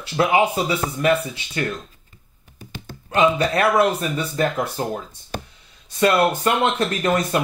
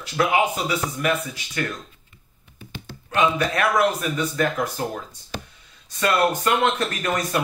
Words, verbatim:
But also this is message too. Um, the arrows in this deck are swords. So someone could be doing some